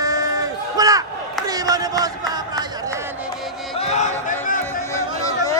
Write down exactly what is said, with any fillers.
Voilà! Prima di boss, papà!